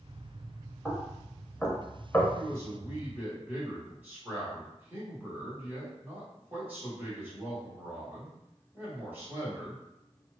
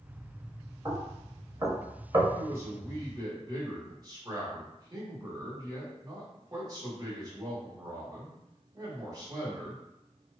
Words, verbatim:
He was a wee bit bigger than Scrapper the Kingbird, yet not quite so big as Welcome Robin, and more slender.